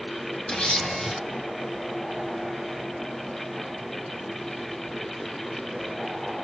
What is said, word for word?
(no speech)